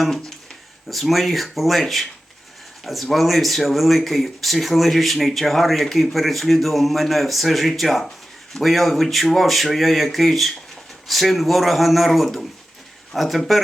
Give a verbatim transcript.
З моїх плеч звалився великий психологічний тягар, який переслідував мене все життя. Бо я відчував, що я якийсь син ворога народу. А тепер